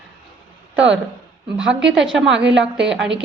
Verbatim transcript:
तर भाग्य त्याच्या मागे लागते आणि